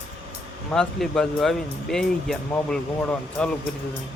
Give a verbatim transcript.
માછલી બાજુ આવીને બેસી ગયા, મોબાઈલ ઘુમાડવાનું ચાલુ કરી દીધું.